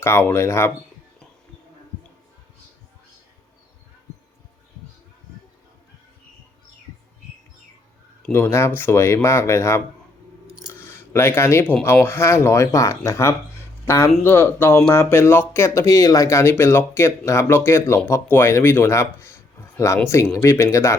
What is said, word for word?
เก่าเลยนะครับดูหน้าสวยมากเลยครับรายการนี้ผมเอาห้าร้อยบาทนะครับตามต่อมาเป็นล็อกเก็ตนะพี่รายการนี้เป็นล็อกเก็ตนะครับล็อกเก็ตหลวงพ่อกลวยนะพี่ดูครับหลังสิ่งนะพี่เป็นกระดาษ